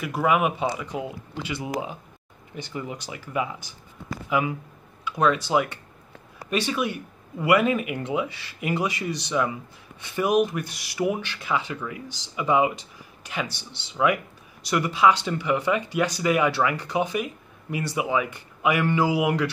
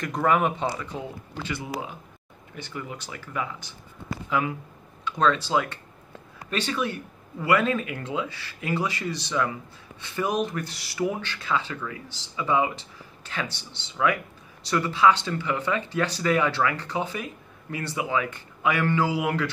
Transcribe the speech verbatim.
a grammar particle, which is l, basically looks like that, um, where it's like, basically, when in English, English is um, filled with staunch categories about tenses, right? So the past imperfect, yesterday I drank coffee, means that, like, I am no longer